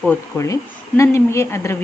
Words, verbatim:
ಓದ್ಕೊಳ್ಳಿ. ನಾನು ನಿಮಗೆ ಅದರ